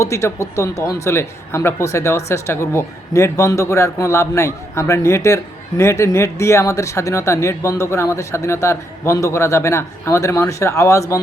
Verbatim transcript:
প্রতিটা প্রত্যন্ত অঞ্চলে আমরা পৌঁছে দেওয়ার চেষ্টা করব। নেট বন্ধ করে আর কোনো লাভ নাই। আমরা নেটের নেট নেট দিয়ে আমাদের স্বাধীনতা, নেট বন্ধ করে আমাদের স্বাধীনতা আর বন্ধ করা যাবে না। আমাদের মানুষের আওয়াজ বন্ধ